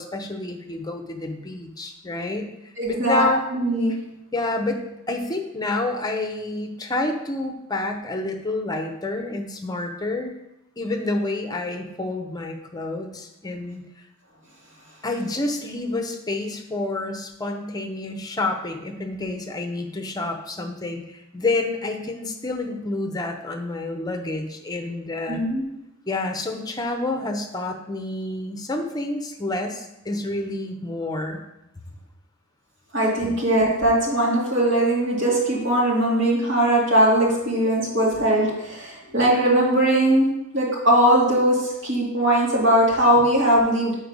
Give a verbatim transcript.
especially if you go to the beach, right? But now, Exactly. yeah, but I think now I try to pack a little lighter and smarter, even the way I fold my clothes. And I just leave a space for spontaneous shopping if in case I need to shop something. Then I can still include that on my luggage. And uh, Mhm. yeah, so travel has taught me some things less is really more. I think, yeah, that's wonderful. I think we just keep on remembering how our travel experience was held. Like remembering like all those key points about how we have lived